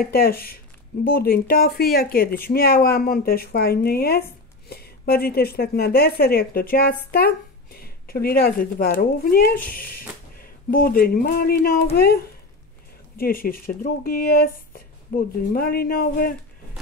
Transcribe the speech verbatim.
Też budyń tofi, ja kiedyś miałam, on też fajny jest. Bardziej też tak na deser, jak do ciasta. Czyli razy dwa również. Budyń malinowy. Gdzieś jeszcze drugi jest. Budyń malinowy.